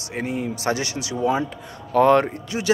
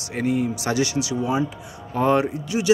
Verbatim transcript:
any suggestions you want, or you just